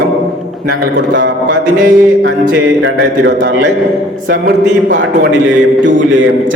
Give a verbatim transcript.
ഞങ്ങൾ കൊടുത്ത പതിനേഴ് അഞ്ച് രണ്ടായിരത്തി ഇരുപത്തി ആറിലെ സമൃദ്ധി പാർട്ട് വണ്ണിലെയും ടൂവിലെയും